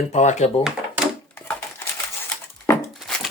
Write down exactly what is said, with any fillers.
Palatable.